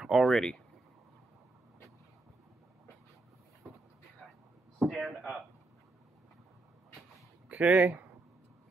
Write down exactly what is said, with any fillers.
already. Stand up. Okay.